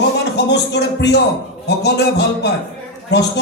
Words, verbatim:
ভগৱান সমস্তৰে প্ৰিয়, সকলোৱে ভাল পায়। প্ৰশ্ন